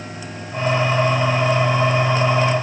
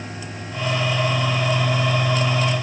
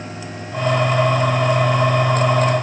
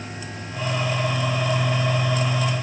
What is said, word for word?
(no speech)